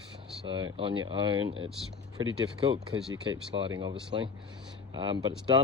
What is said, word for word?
So on your own, it's pretty difficult because you keep sliding, obviously, um, but it's done.